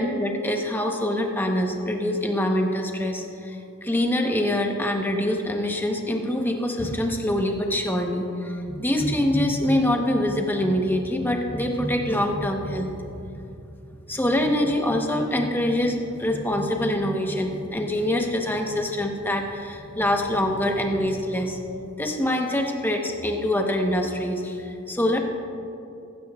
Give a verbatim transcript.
benefit is how solar panels reduce environmental stress. Cleaner air and reduced emissions improve ecosystems slowly but surely. These changes may not be visible immediately, but they protect long term health. Solar energy also encourages responsible innovation. Engineers design systems that last longer and waste less. This mindset spreads into other industries. Solar